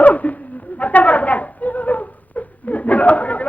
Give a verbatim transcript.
சத்தம் போடக்கூடாது.